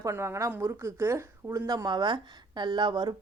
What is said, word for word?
பண்ணுவாங்கன்னா முறுக்குக்கு உளுந்த மாவை நல்லா வறு